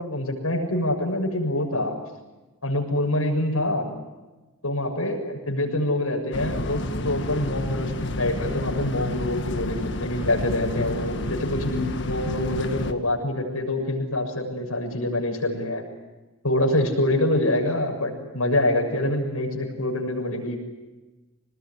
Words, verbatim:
बन सकता है क्योंकि वहां पे ना देखिए वो था, अन्नपूर्ण मरीजन था। तो वहाँ पे तिब्बतन लोग रहते हैं, वो प्रॉपर मॉन्क टाइप रहते हैं वहाँ पे। मॉन्क लोगों की बॉडी में लेकिन कैसे रहते हैं, जैसे कुछ लोग होते हैं जो बात नहीं करते, तो किस हिसाब से अपनी सारी चीज़ें मैनेज करते हैं। थोड़ा सा हिस्टोरिकल हो जाएगा बट मजा आएगा कि यार हमें नई चीज़ एक्सप्लोर करने को मिलेगी।